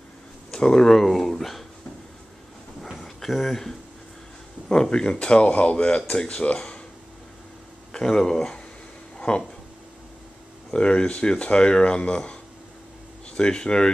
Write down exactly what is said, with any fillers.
Teller Road. Okay. I don't know if you can tell how that takes a kind of a hump. There you see a tire on the stationary